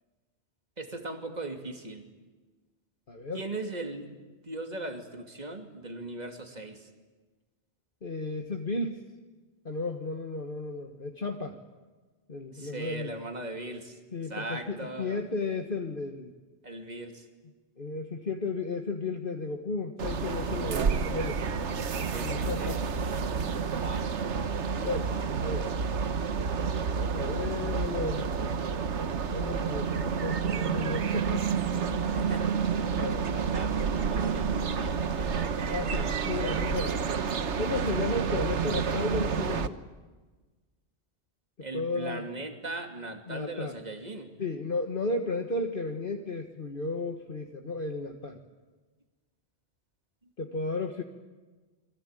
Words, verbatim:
Esta está un poco difícil. A ver. ¿Quién es el dios de la destrucción del universo seis? Eh, ese es Bills. Ah, no, no, no, no, no, no, no. Es Champa. El, el Sí, hermano de la Bills. hermana de Bills. Sí, porque Exacto. si- siete es el del. El Bills. Eh, si siete es el Bills de, de Goku. Seis es el de Vegeta. Bueno, a ver. A ver, ¿cómo se llama el planeta natal de los Saiyajin? Te El puedo dar planeta natal de los natal. Saiyajin. Sí, no, no del planeta del que venía y que destruyó Freezer, no, el natal. Te puedo dar opción.